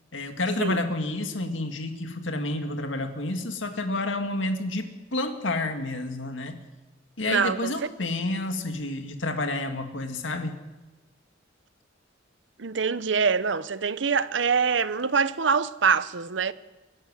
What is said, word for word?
É, eu quero trabalhar com isso, eu entendi que futuramente eu vou trabalhar com isso, só que agora é o momento de plantar mesmo, né? E aí Não, com depois eu certeza. penso de, de trabalhar em alguma coisa, sabe? Entendi. É, não, você tem que. É, não pode pular os passos, né?